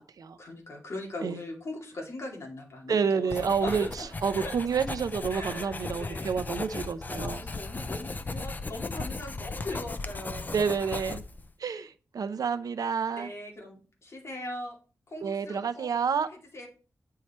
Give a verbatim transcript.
같아요. 그러니까요. 그러니까 네. 오늘 콩국수가 생각이 났나 봐 너무 네네네. 아 더워서. 오늘 아 그 공유해 주셔서 너무 감사합니다. 오늘 대화 너무 즐거웠어요. 아 너무, 너무, 너무, 너무 감사하고 너무 즐거웠어요. 네네네. 감사합니다. 네 그럼 쉬세요. 네 콩국수 꼭 들어가세요. 해 드세